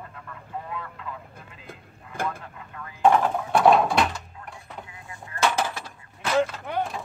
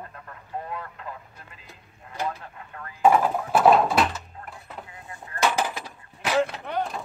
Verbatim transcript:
Number four, proximity, one, three.